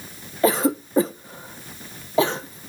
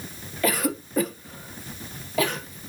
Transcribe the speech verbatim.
(no speech)